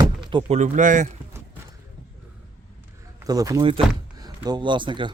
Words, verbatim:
Хто полюбляє, телефонуйте до власника.